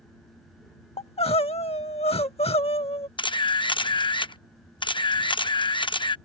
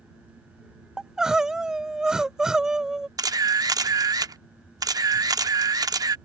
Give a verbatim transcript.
(no speech)